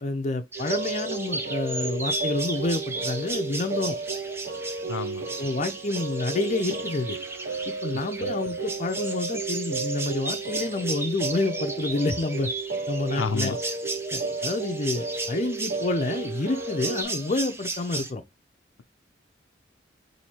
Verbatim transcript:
இந்த பழமையான மு அ வார்த்தைகள் வந்து உபயோகப்படுத்துறாங்க தினந்தோறும். ஆமா. அவங்க வாழ்க்கை நடையிலே இருக்குது அது. இப்ப நான் போய் அவங்க கூட பழகும்போது தான் தெரியுது. இந்த மாரி வார்த்தைகளே நம்ம வந்து உபயோகப்படுத்துறது இல்ல நம்ப நம்ம நாட்ல. ஆமா. அதாவது இது அழிஞ்சு போல இருக்குது. ஆனா உபயோகப்படுத்தாம இருக்கிறோம்.